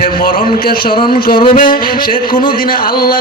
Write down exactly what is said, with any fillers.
মরণকে স্মরণ করবে, সে কোনোদিন আল্লাহ